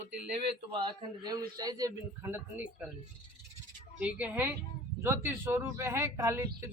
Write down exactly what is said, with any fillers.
लेवे तो अखंड रेवनी चाहिए बिन खंडत नहीं करे। ठीक है, ज्योतिष स्वरूप है खाली